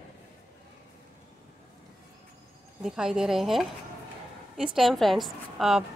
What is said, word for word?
दिखाई दे रहे हैं। इस टाइम फ्रेंड्स आप